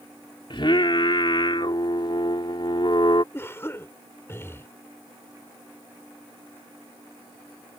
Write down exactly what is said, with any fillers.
(no speech)